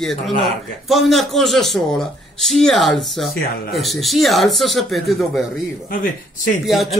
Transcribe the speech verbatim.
dietro, no, fa una cosa sola, si alza, si e se si alza sapete dove arriva. Vabbè, senti,